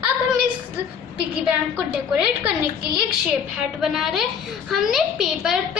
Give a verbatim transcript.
अब हम इस पिगी बैंक को डेकोरेट करने के लिए एक शेप हैट बना रहे हैं। हमने पेपर पे